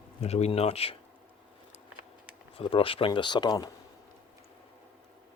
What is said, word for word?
There's a wee notch for the brush spring to sit on.